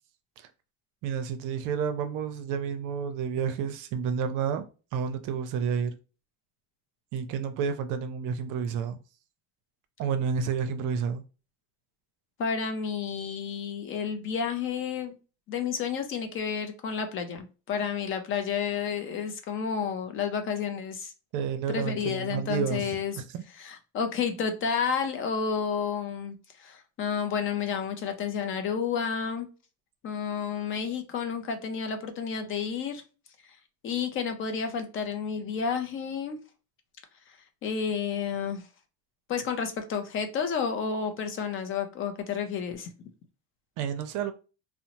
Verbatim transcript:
Mira, si te dijera, vamos ya mismo de viajes sin planear nada, ¿a dónde te gustaría ir? ¿Y qué no puede faltar en un viaje improvisado? O bueno, en ese viaje improvisado. Para mí, el viaje de mis sueños tiene que ver con la playa. Para mí, la playa es como las vacaciones Eh, preferidas. Literalmente, Maldivas. Entonces, ok, total. O, ah, bueno, me llama mucho la atención Aruba. Ah, México, nunca he tenido la oportunidad de ir. Y que no podría faltar en mi viaje. Eh, pues con respecto a objetos o, o personas, o a, o a qué te refieres. Eh, no sé, algo.